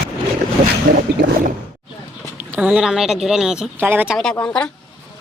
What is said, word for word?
বন্ধুরা আমরা এটা জুড়ে নিয়েছি। চলো এবার চাবিটা অন করো।